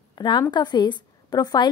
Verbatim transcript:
राम का face profile